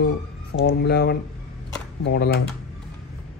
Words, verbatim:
Formula one മോഡലാണ്.